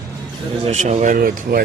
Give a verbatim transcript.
সবাই রোদ